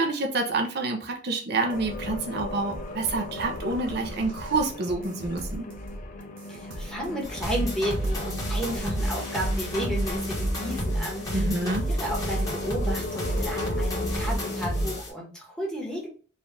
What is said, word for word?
Kann ich jetzt als Anfängerin praktisch lernen, wie Pflanzenanbau besser klappt, ohne gleich einen Kurs besuchen zu müssen? Fang mit kleinen Beeten und einfachen Aufgaben wie regelmäßigen Gießen an. Mhm. Achte auf deine Beobachtung, lade ein Kartenhandbuch und hol die Reg